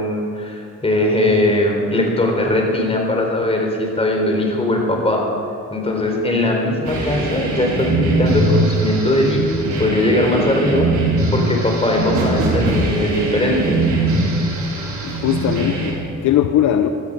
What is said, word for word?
eh, lector de retina para saber si está viendo el hijo o el papá. Entonces, en la misma casa ya estás limitando el conocimiento del hijo. Podría llegar más arriba porque papá y mamá están en un nivel diferente. Justamente, qué locura, ¿no?